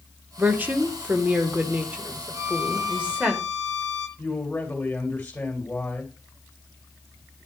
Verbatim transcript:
Virtue for mere good nature of the fool is set. You will readily understand why.